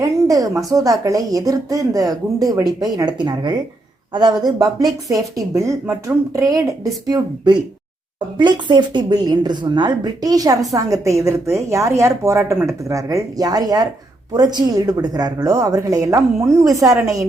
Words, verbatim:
இரண்டு மசோதாக்களை எதிர்த்து இந்த குண்டு வெடிப்பை நடத்தினார்கள். அதாவது பப்ளிக் சேஃப்டி பில் மற்றும் trade dispute bill. Public safety bill என்று சொன்னால் பிரிட்டிஷ் அரசாங்கத்தை எதிர்த்து யார் யார் போராட்டம் நடத்துகிறார்கள், யார் யார் புரட்சியில் ஈடுபடுகிறார்களோ அவர்களை எல்லாம் முன் விசாரணை